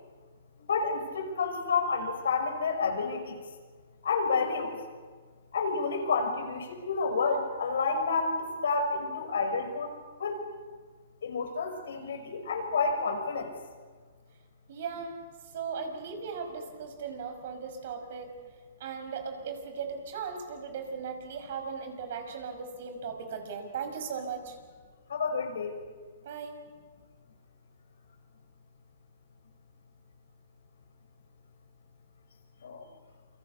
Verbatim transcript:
But instinct comes from understanding their abilities and values and unique contribution to the world, allowing them to step into adulthood with emotional stability and quiet confidence. Yeah, so I believe we have discussed enough on this topic, and uh, if we get a chance, we will definitely have an interaction on the same topic again. Thank you so much. Have a good day. Bye. So,